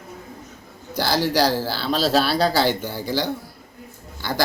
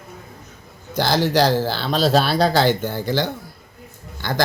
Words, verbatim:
चालेल चालेल आम्हाला सांगा काय ते ऐकलं आता